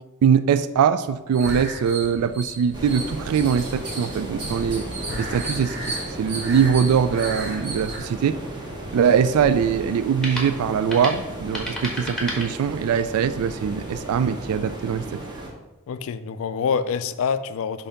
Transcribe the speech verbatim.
une SA, sauf qu'on laisse euh, la possibilité de tout créer dans les statuts, en fait. Donc, dans les, les statuts, c'est ce qui- c'est le livre d'or de la, de la société. La S A, elle est, elle est obligée par la loi de respecter certaines conditions, et la S A S, bah, c'est une S A, mais qui est adaptée dans les statuts. Ok, donc en gros, S A, tu vas retrouver